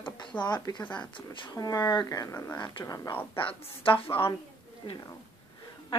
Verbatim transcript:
the plot because I had so much homework and then I have to remember all that stuff on, you know.